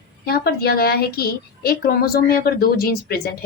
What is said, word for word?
यहाँ पर दिया गया है कि एक क्रोमोसोम में अगर दो जीन्स प्रेजेंट है